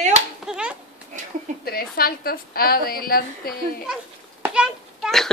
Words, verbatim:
Tres saltos adelante.